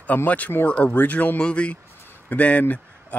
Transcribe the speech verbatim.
a much more original movie than